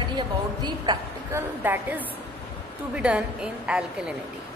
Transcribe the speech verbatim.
About the practical that is to be done in alkalinity.